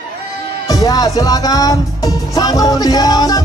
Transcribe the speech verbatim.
Ya, silakan. Satu, tiga,